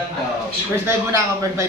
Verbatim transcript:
First time muna ako, first time.